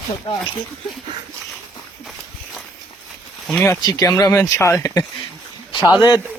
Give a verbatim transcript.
আমি আছি ক্যামেরাম্যান সাদেদ।